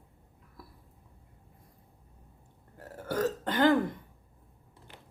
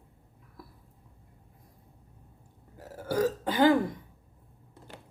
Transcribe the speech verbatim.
(no speech)